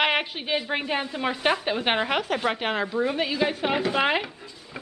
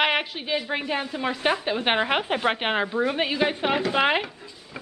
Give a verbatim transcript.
I actually did bring down some more stuff that was at our house. I brought down our broom that you guys saw us buy.